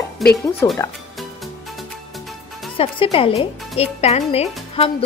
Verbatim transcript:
Baking soda. सबसे पहले एक पैन में हम